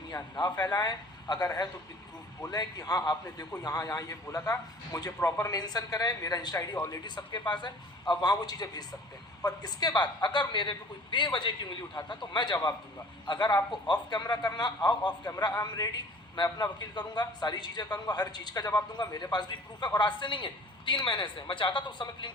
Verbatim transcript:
ना फैलाएं, अगर है तो प्रूफ बोलें कि हाँ आपने देखो यहाँ यहाँ ये बोला था, मुझे प्रॉपर मेंशन करें, मेरा इंस्टा आई डी ऑलरेडी सबके पास है, अब वहाँ वो चीज़ें भेज सकते हैं। और इसके बाद अगर मेरे पे कोई बेवजह की उंगली उठाता तो मैं जवाब दूंगा। अगर आपको ऑफ कैमरा करना, आओ of camera, I am ready, मैं अपना वकील करूँगा, सारी चीज़ें करूँगा, हर चीज़ का जवाब दूंगा, मेरे पास भी प्रूफ है। और आज से नहीं है, तीन महीने से मैं चाहता तो उस समय क्लीन